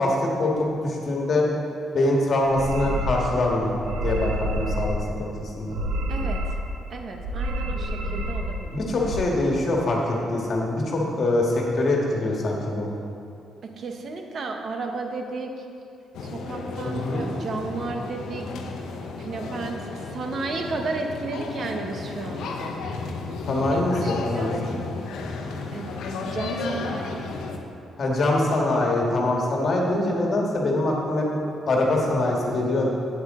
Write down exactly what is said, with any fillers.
basketbol topu düştüğünde beyin travmasını karşılar mı diye bakardım sağlık sigortasında. Evet, evet. Aynen o şekilde olabilir. Birçok şey değişiyor fark ettiysen. Birçok e, sektörü etkiliyor sanki bu. E, Kesinlikle araba dedik, sokaktan camlar dedik, pinepen, sanayi kadar etkiledik yani biz şu an. Sanayi mi? Cam sanayi. Ha, cam sanayi, tamam, sanayi deyince nedense benim aklıma hep araba sanayisi geliyor.